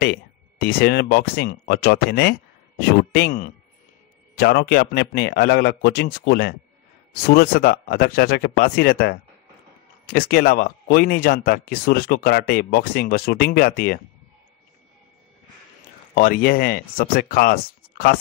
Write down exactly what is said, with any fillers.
Karate, तीसरे ने boxing और चौथे ने शूटिंग। चारों के अपने अपने अलग अलग कोचिंग स्कूल हैं। सूरज सदा अध्यक्ष चाचा के पास ही रहता है। इसके अलावा कोई नहीं जानता कि सूरज को कराटे, बॉक्सिंग व शूटिंग भी आती है। और यह है सबसे खास खास